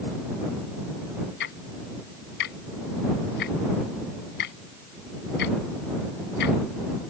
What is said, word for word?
(no speech)